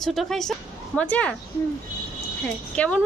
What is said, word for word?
ছোট খাইছো মজা? হ্যাঁ কেমন